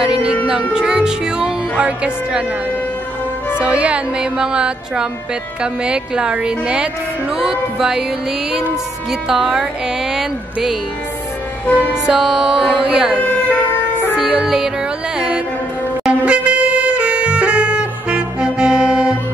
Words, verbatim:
Narinig ng church yung orchestra namin. So yan, may mga trumpet kami, clarinet, flute, violins, guitar, and bass. So yan, see you later ulit.